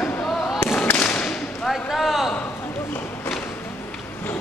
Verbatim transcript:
Vai, então!